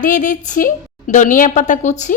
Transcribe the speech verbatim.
দিয়ে দিচ্ছি ধনিয়া পাতা কুচি,